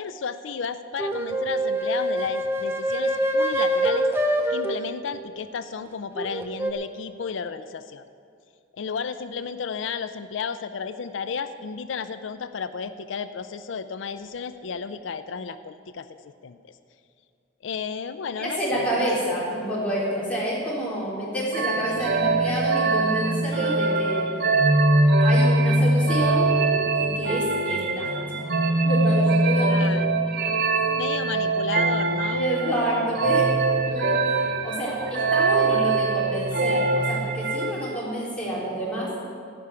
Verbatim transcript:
persuasivas para convencer a los empleados de las decisiones unilaterales que implementan y que estas son como para el bien del equipo y la organización. En lugar de simplemente ordenar a los empleados a que realicen tareas, invitan a hacer preguntas para poder explicar el proceso de toma de decisiones y la lógica detrás de las políticas existentes. Eh, bueno, no sé. la cabeza un poco esto, o sea, es como meterse en la cabeza de los empleados y convencerlos de que hay una solución y que es esta. Me parece que ah, medio manipulador, ¿no? Exacto. O sea, está bueno lo de convencer, o sea, porque si uno no convence a los demás,